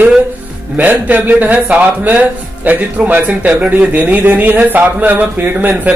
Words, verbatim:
Main tablet है, साथ में एजिथ्रोमाइसिन टेबलेट ये देनी ही देनी है। साथ में हमें पेट में इन्फेक्शन